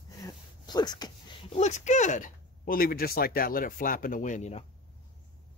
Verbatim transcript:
It looks, it looks good. We'll leave it just like that. Let it flap in the wind, you know.